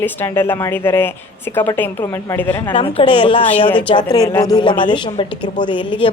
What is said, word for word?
Stand ಎಲ್ಲ ಮಾಡಿದ್ದಾರೆ, ಸಿಕ್ಕಾಪಟ್ಟೆ ಇಂಪ್ರೂವ್ಮೆಂಟ್ ಮಾಡಿದ್ದಾರೆ. ನಮ್ಮ ಕಡೆ ಎಲ್ಲ ಯಾವುದೇ ಜಾತ್ರೆ ಇರ್ಬೋದು ಇಲ್ಲ ಮಹದೇಶ್ವರಂ ಬೆಟ್ಟಕ್ಕೆ ಇರ್ಬೋದು, ಎಲ್ಲಿಗೆ